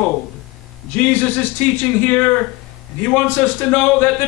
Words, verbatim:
Jesus is teaching here, and he wants us to know that the